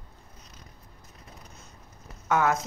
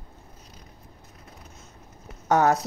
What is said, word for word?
Uh,